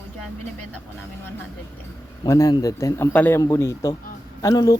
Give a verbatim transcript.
Diyan, binibenta po namin one hundred ten. one hundred ten? Ang palayang bonito? Oh. Anong luto?